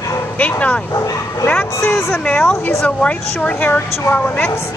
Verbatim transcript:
eight nine. Max is a male. He's a white short-haired Chihuahua mix.